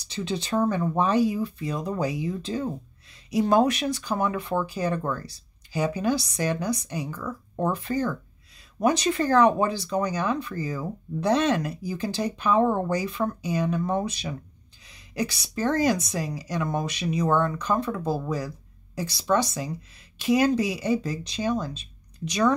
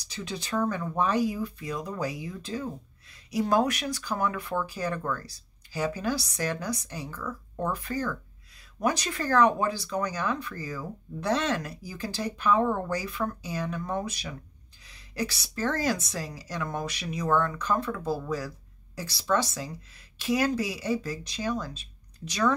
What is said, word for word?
to determine why you feel the way you do. Emotions come under four categories: happiness, sadness, anger, or fear. Once you figure out what is going on for you, then you can take power away from an emotion. Experiencing an emotion you are uncomfortable with expressing can be a big challenge. Journal